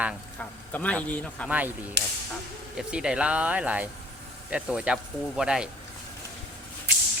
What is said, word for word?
ครับก็ไม่ดีเนาะครับไม่ดีครับเอฟซีได้หลายหลายแต่ตัวจับคู่บ่ได้